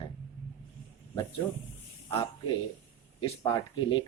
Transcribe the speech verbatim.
बच्चों, आपके इस पाठ के लिए